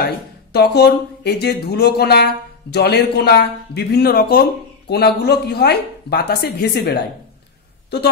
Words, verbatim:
তখন এই যে ধুলো কণা, জলের কণা, বিভিন্ন রকম কণাগুলো কি হয়, বাতাসে ভেসে বেড়ায়। তো